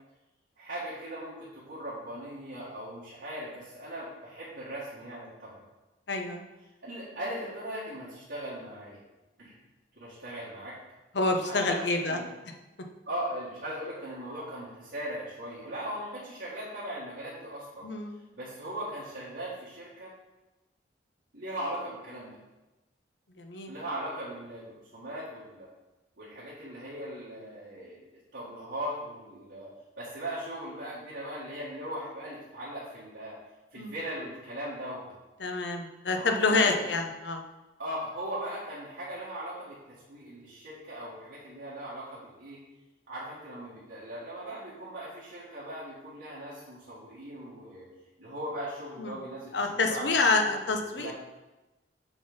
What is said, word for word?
حاجة كده ممكن تكون ربّانية أو مش عارف، بس أنا باحب الرسم يعني طبعًا. أيوه. ال قالت: "إيه رأيك أمّا تشتغل معايا؟" قُلت له: "أشتغل معاك؟! هو وعايز بيشتغل أقول إيه لِك بقى؟ إن آه، مش عايز أقول لِك إن الموضوع كان متسارع شوية، لأ هو ما كانش شغّال تبع المجالات دي أصلًا، إمم. بس هو كان شغّال في شركة ليها علاقة بالكلام ده. جميل. ليها علاقة بال بالرسومات وال والحاجات اللي هي ال التابلوهات وال بس بقى شغل بقى كبيرة بقى اللي هي اللوح بقى اللي بتتعلّق في ال في إمم. الفِلَل والكلام دوّة. تمام، آآ تمام؟ تابلوهات يعني، آه. آه، هو بقى كان حاجة ليها علاقة بالتسويق للشركة أو الحاجات اللي هي ليها علاقة بالإيه، عارفة أنتِ لمّا ب ل ل لمّا بقى بيكون بقى في شركة بقى بيكون ليها ناس مسوّقين واللي هو بقى الشغل اللي هو إمم. بينزّل آه، الشغل على تسويق ع الفيسبوك تسويق والكلام